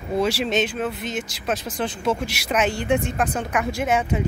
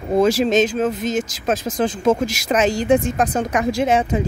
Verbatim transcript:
Hoje mesmo eu vi tipo, as pessoas um pouco distraídas e passando o carro direto ali.